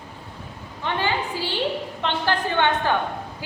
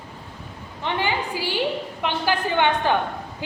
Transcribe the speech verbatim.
कौन है? श्री पंकज श्रीवास्तव।